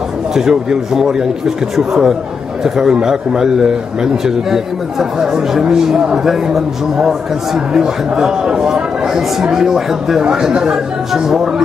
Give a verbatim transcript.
التجاوب ديال الجمهور يعني كيفاش كتشوف التفاعل معك ومع مع الانتاجات ديالك؟ دائما تفاعل جميل، ودائما الجمهور كنسيب لي واحد كنسيب لي واحد واحد الجمهور